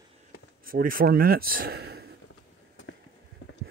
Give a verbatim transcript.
forty-four minutes.